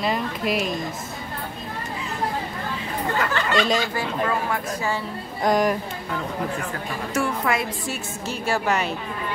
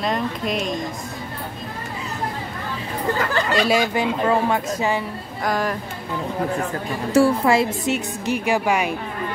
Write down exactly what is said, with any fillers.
ng case. eleven Pro Max yan. Uh, two five six gigabyte.